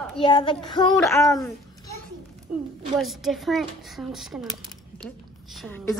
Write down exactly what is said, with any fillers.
Yeah, the code um was different, so I'm just gonna okay. change. Is